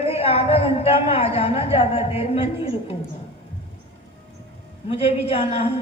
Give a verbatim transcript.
आधा घंटा में आ जाना, ज्यादा देर में नहीं रुकूंगा, मुझे भी जाना है।